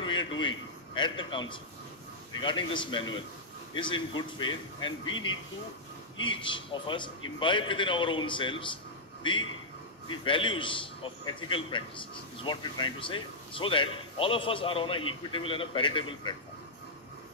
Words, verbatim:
we are doing at the council regarding this manual is in good faith, and we need to, each of us, imbibe within our own selves the, the values of ethical practices, is what we're trying to say, so that all of us are on an equitable and a paritable platform.